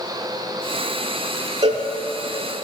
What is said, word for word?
(no speech)